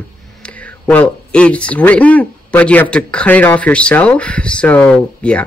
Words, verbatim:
Well, it's written, but you have to cut it off yourself, so yeah.